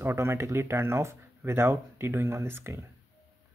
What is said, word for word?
automatically turn off without the doing on the screen.